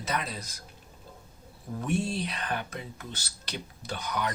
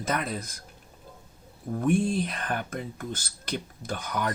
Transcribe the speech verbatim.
That is, we happen to skip the hard